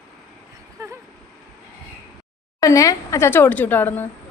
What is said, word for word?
തന്നെ ആ ചാച്ച ഓടിച്ചു കേട്ടോ അവിടെ നിന്ന്.